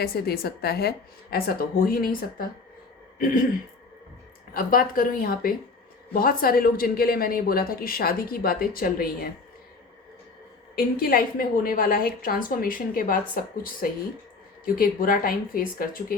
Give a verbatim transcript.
कैसे दे सकता है, ऐसा तो हो ही नहीं सकता। अब बात करूं यहाँ पे बहुत सारे लोग जिनके लिए मैंने ये बोला था कि शादी की बातें चल रही हैं, इनकी लाइफ में होने वाला है एक ट्रांसफॉर्मेशन के बाद सब कुछ सही, क्योंकि एक बुरा टाइम फेस कर चुके